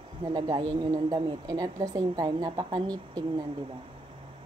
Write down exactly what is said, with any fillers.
na lagayan nyo ng damit. And at the same time, napaka-neat tingnan, di ba?